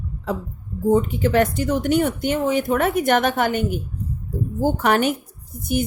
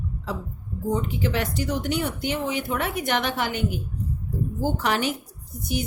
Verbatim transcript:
अब गोट की कैपेसिटी तो उतनी होती है, वो ये थोड़ा कि ज़्यादा खा लेंगी, तो वो खाने की चीज़